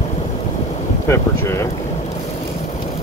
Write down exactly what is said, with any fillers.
Pepper jack.